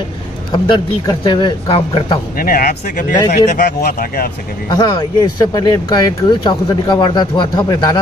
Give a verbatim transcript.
हमदर्दी करते हुए काम करता हूँ। नहीं नहीं, आपसे कभी ऐसा इत्तेफाक हुआ था क्या? आपसे कभी? हाँ, ये इससे पहले इनका एक चौकीदारी का वारदात हुआ था। मैं दाना